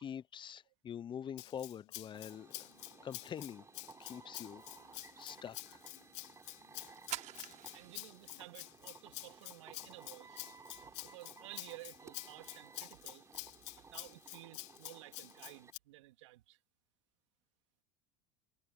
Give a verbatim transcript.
keeps you moving forward while complaining keeps you stuck. And you know, this habit also softened my inner voice because earlier it was harsh and critical. Now it feels more like a guide than a judge.